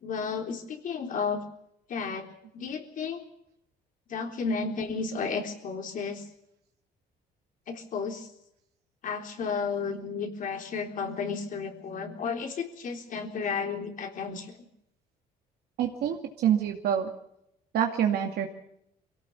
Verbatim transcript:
Well, speaking of that, do you think documentaries or exposes expose actually pressure companies to reform, or is it just temporary attention? I think it can do both. Documentary